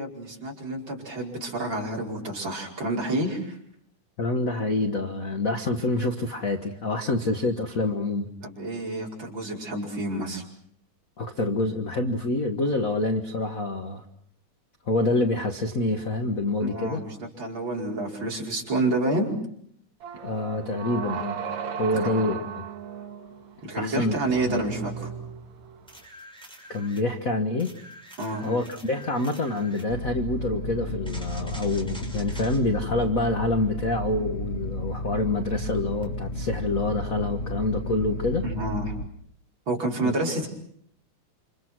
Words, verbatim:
يا ابني سمعت ان انت بتحب تتفرج على هاري بوتر، صح الكلام ده حقيقي؟ الكلام ده حقيقي. ده ده أحسن فيلم شفته في حياتي أو أحسن سلسلة أفلام عموما. طب ايه ايه اكتر جزء بتحبه فيهم مثلا؟ أكتر جزء بحبه فيه الجزء الأولاني بصراحة. هو ده اللي بيحسسني فاهم بالماضي اه كده. مش ده بتاع اللي هو الفلوسفي ستون ده باين؟ آه تقريبا اه هو ده كان ال- كان أحسن بيحكي عن ايه ده؟ بالنسبة انا مش لي. فاكره. كان بيحكي عن إيه؟ اه هو كان بيحكي عامة عن بدايات هاري بوتر وكده في ال أو يعني فاهم بيدخلك بقى العالم بتاعه وال- وحوار المدرسة اللي هو بتاعت السحر اللي هو دخلها والكلام ده كله وكده. اه هو كان في مدرسة.